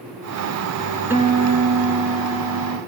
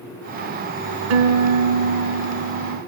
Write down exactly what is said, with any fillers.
(no speech)